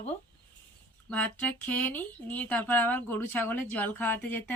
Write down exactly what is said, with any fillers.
ভাতটা খেয়ে নিই, নিয়ে তারপর আবার গরু ছাগলের জল খাওয়াতে যেতে